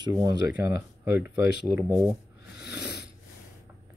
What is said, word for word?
the ones that kind of hug the face a little more.